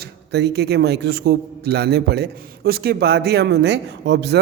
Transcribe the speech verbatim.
तरीके के माइक्रोस्कोप लाने पड़े, उसके बाद ही हम उन्हें ऑब्जर्व